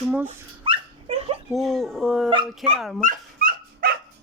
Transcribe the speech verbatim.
Bu e, kenar armut.